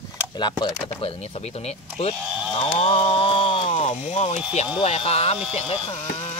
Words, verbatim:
เวลาเปิดก็จะเปิดตรงนี้สวิตช์ตรงนี้ปึ๊ดอ๋อมั่วมีเสียงด้วยครับมีเสียงด้วยครับ